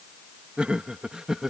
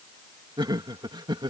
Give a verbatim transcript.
(no speech)